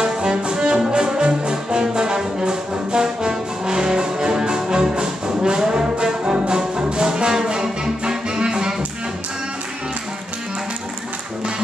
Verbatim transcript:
(no speech)